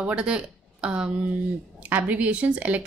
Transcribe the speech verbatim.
what are the um, abbreviations? Electric